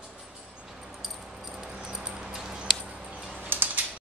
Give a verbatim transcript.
(no speech)